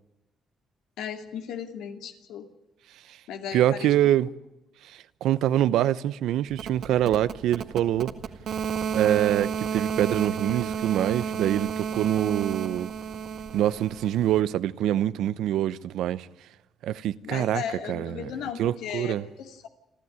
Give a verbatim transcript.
É, infelizmente, sou. Mas aí eu Pior parei de que beber. quando tava no bar recentemente, tinha um cara lá que ele falou é, que teve pedra no rins e tudo mais. Daí ele tocou no, no assunto assim de miojo, sabe? Ele comia muito, muito miojo e tudo mais. Aí eu fiquei, Mas caraca, é, eu não duvido cara, não, que porque loucura.